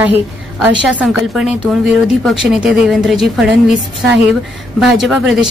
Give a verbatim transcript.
आहे अशा संकल्पनेतून विरोधी पक्षनेते देवेंद्रजी फडणवीस साहेब भाजपा प्रदेश